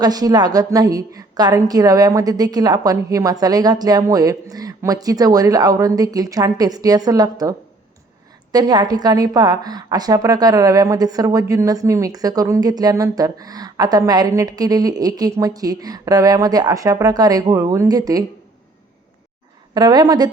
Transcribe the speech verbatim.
कशी लागत नाही, कारण की रव्यामध्ये देखील आपण हे मसाले घातल्यामुळे मच्छीचं वरील आवरण देखील छान टेस्टी असं लागतं। तर ह्या ठिकाणी पहा, अशा प्रकारे रव्यामध्ये सर्व जिन्नस मी मिक्स करून घेतल्यानंतर आता मॅरिनेट केलेली एक एक मच्छी रव्यामध्ये अशा प्रकारे घोळवून घेते। रव्यामध्ये